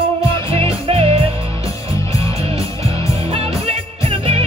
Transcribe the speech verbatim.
What he said, now listen to me.